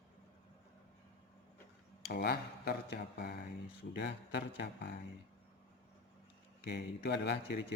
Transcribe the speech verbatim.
telah tercapai, sudah tercapai. Oke, itu adalah ciri-ciri